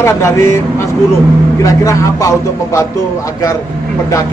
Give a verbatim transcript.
Dari Mas Guru, kira-kira apa untuk membantu agar pendaki